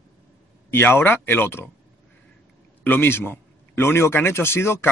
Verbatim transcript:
Y ahora el otro. Lo mismo. Lo único que han hecho ha sido